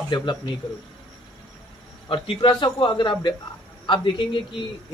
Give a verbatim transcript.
Develop नहीं करोगे। और तिपरासा को अगर आप आप देखेंगे कि